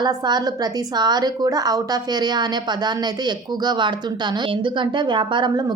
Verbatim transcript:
చాలాసార్లు ప్రతిసారి కూడా అవుట్ ఆఫ్ ఏరియా అనే పదాన్ని అయితే ఎక్కువగా వాడుతుంటాను. ఎందుకంటే వ్యాపారంలో